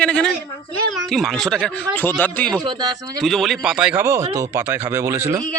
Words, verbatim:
তুই মাংসটা তুই তুই যে বলি পাতায় খাবো তো পাতায় খাবে বলেছিল।